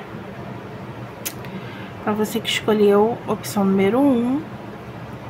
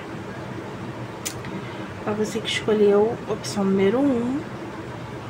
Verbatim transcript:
Então, você que escolheu a opção número um,